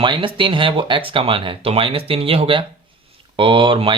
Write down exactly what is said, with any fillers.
minus तीन है वो x का मान है, तो माइनस तीन ये हो गया और